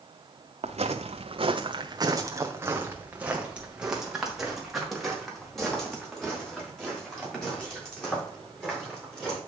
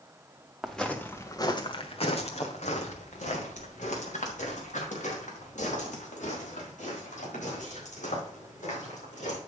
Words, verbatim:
(no speech)